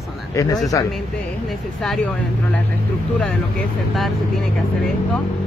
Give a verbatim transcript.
Es necesario. Lógicamente es necesario dentro de la reestructura de lo que es CETAR, se tiene que hacer esto.